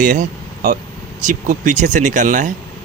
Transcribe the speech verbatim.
ये है और चिप को पीछे से निकालना है।